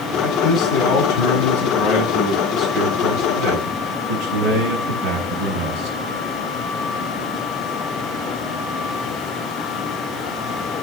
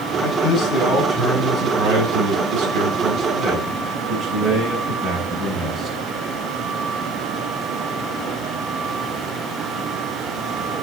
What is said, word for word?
Practice the alternate variety of the spiritual pit, which lay at the back of your nest.